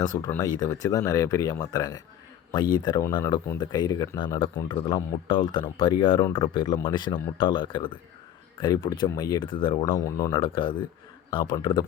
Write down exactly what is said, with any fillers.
என்ன சொல்கிறேன்னா, இதை வச்சு தான் நிறைய பேர் ஏமாத்துறாங்க. மையை தரவுனா நடக்கும், இந்த கயிறு கட்டினா நடக்கும்ன்றதெல்லாம் முட்டாள்தனம். பரிகாரன்ற பேரில் மனுஷனை முட்டாளாக்குறது. கறி பிடிச்ச மையை எடுத்து தரவுனா ஒன்றும் நடக்காது. நான் பண்ணுறத